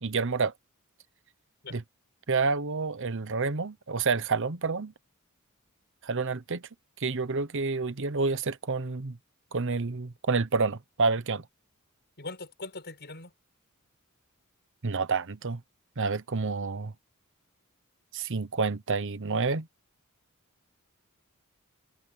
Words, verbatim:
y quedar morado. Ya. Después hago el remo, o sea, el jalón, perdón, jalón al pecho, que yo creo que hoy día lo voy a hacer con, con el, con el prono, para ver qué onda. ¿Y cuánto, cuánto estás tirando? No tanto, a ver como cincuenta y nueve.